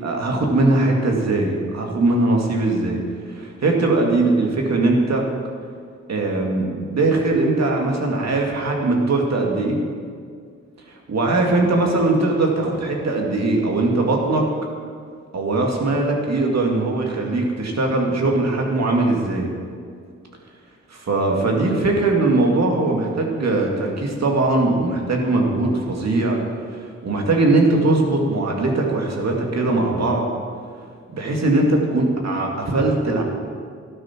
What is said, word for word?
هاخد منها حته ازاي، هاخد منها نصيب ازاي. هي بتبقى دي الفكره، ان انت آم، داخل انت مثلا عارف حجم التورته قد ايه، وعارف انت مثلا تقدر تاخد حته قد ايه، او انت بطنك او راس مالك يقدر ان هو يخليك تشتغل شغل حجمه عامل ازاي. ف... فدي الفكره، ان الموضوع هو محتاج تركيز طبعا، ومحتاج مجهود فظيع، ومحتاج ان انت تظبط معادلتك وحساباتك كده مع بعض، بحيث ان انت تكون قفلت